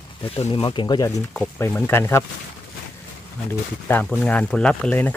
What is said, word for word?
แต่ต้นนี้หมอเก่งก็จะดินกบไปเหมือนกันครับมาดูติดตามผลงานผลลัพธ์กันเลยนะครับ